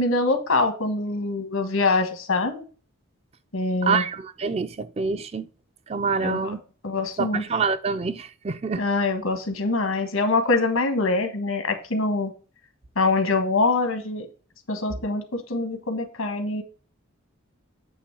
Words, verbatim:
comida local quando eu viajo, sabe? Ai, é uma delícia. Peixe, Eu, camarão. go- eu Sou gosto, apaixonada também. ah, eu gosto demais. E é uma coisa mais leve, né? Aqui no, aonde eu moro, a gen- as pessoas têm muito costume de comer carne